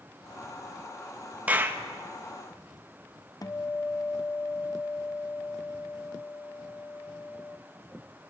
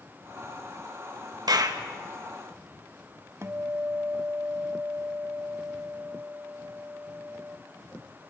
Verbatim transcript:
(no speech)